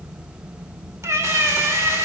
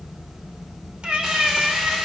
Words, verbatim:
(no speech)